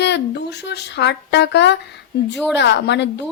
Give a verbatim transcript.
দুশো ষাট টাকা জোড়া, মানে